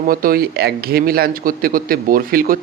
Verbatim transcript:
মতোই একঘেয়েমি লাঞ্চ করতে করতে বোর ফিল করছি।